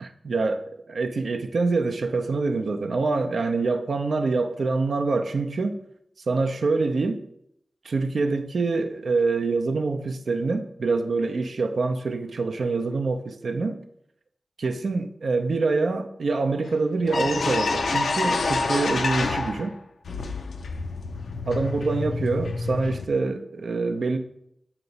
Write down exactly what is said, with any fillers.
Ya etik etikten ziyade şakasına dedim zaten ama yani yapanlar yaptıranlar var. Çünkü sana şöyle diyeyim. Türkiye'deki e, yazılım ofislerinin biraz böyle iş yapan sürekli çalışan yazılım ofislerinin kesin e, bir aya ya Amerika'dadır ya Avrupa'dadır. Çünkü Türkiye ödeyişi düşün. Adam buradan yapıyor. Sana işte e, belli